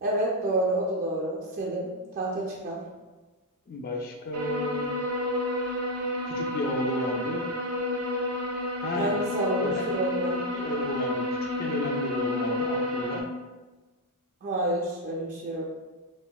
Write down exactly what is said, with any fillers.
Evet doğru, o da doğru. Selim tahta çıkar. Başka küçük bir oğlu vardı. Ha, Hangisi olmuştur onda? bir oğlu vardı. Küçükken ölen bir oğlu vardı Abdullah. Hayır, öyle bir şey yok.